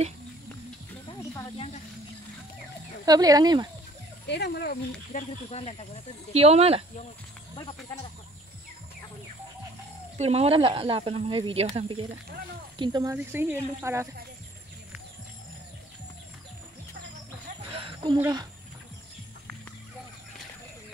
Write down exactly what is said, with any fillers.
Thôi beli orang ni mah. Kio mana? Pur mau dah lah apa namanya video sampai kira. Kinto masih sih lu parah. Kumura.